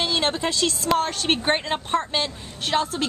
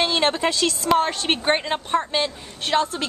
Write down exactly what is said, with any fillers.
You know, because she's smaller, she'd be great in an apartment. She'd also be